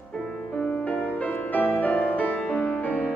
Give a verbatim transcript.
(no speech)